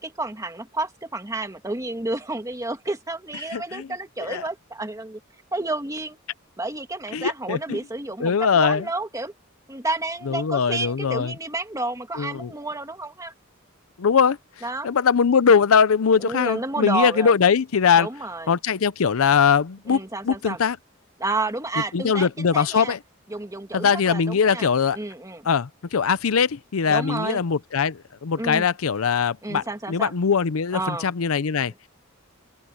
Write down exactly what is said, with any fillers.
cái con thằng nó post cái phần hai mà tự nhiên đưa một cái vô cái Shopee, cái mấy đứa cho nó chửi quá trời luôn, thấy vô duyên. Bởi vì cái mạng xã hội nó bị sử dụng một cách nói lố, kiểu người ta đang đang có phim cái tự nhiên đi bán đồ mà có ừ. ai muốn mua đâu, đúng không ha? Đúng rồi. Đó. Nếu bạn ta muốn mua đồ, bạn ta đi mua chỗ khác. Ừ, mình nghĩ là cái đội đấy thì là nó chạy theo kiểu là bút ừ, bút tương tác. À, đúng rồi. À, tính theo lượt lượt vào shop ấy. Dùng dùng chữ. Thật ra thì là mình nghĩ là kiểu là ừ, ừ. ờ nó kiểu affiliate ấy, thì là đúng mình rồi. nghĩ là một cái một ừ. cái là kiểu là ừ, bạn sao, sao, nếu sao? bạn mua thì mình sẽ ra phần trăm như này như này.